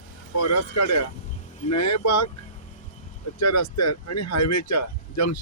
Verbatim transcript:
forest काड्या नये बाग च्या रस्त्यार आणि हायवेच्या जंक्शन